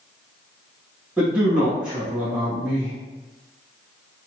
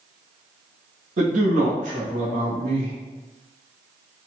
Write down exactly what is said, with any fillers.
But do not trouble about me.